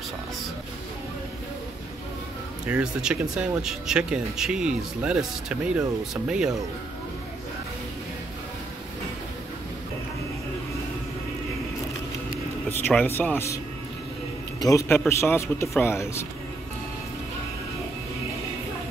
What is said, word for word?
sauce. Here's the chicken sandwich. Chicken, cheese, lettuce, tomato, some mayo. Let's try the sauce. Ghost pepper sauce with the fries.